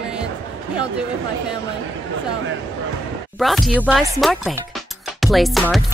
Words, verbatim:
I'll do it with my family. So. Brought to you by SmartBank. Play smart,